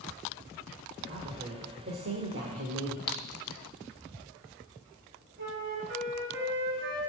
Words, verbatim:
The same die lived.